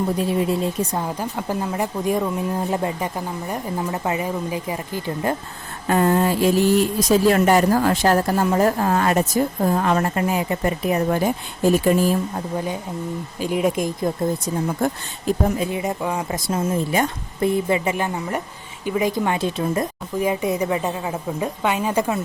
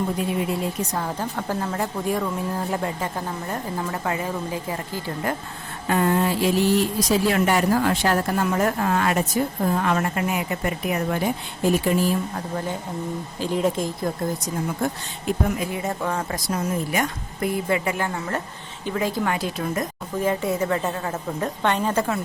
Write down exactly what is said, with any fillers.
പുതിയൊരു വീഡിയോയിലേക്ക് സ്വാഗതം. അപ്പം നമ്മുടെ പുതിയ റൂമിൽ നിന്നുള്ള ബെഡൊക്കെ നമ്മൾ നമ്മുടെ പഴയ റൂമിലേക്ക് ഇറക്കിയിട്ടുണ്ട്. എലി ശല്യം ഉണ്ടായിരുന്നു, പക്ഷെ അതൊക്കെ നമ്മൾ അടച്ച് അവണക്കണ്ണയൊക്കെ പുരട്ടി അതുപോലെ എലിക്കണിയും അതുപോലെ എലിയുടെ കേക്കും ഒക്കെ വെച്ച് നമുക്ക് ഇപ്പം എലിയുടെ പ്രശ്നമൊന്നുമില്ല. അപ്പോൾ ഈ ബെഡെല്ലാം നമ്മൾ ഇവിടേക്ക് മാറ്റിയിട്ടുണ്ട്. പുതിയതായിട്ട് ചെയ്ത ബെഡൊക്കെ കിടപ്പുണ്ട്. അപ്പോൾ അതിനകത്തൊക്കെ